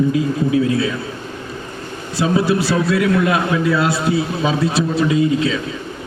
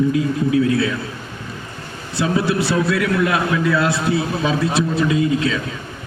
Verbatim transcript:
കൂടി കൂടി വരികയാണ്. സമ്പത്തും സൗകര്യമുള്ളവൻ്റെ ആസ്തി വർദ്ധിച്ചുകൊണ്ടേയിരിക്കുകയാണ്.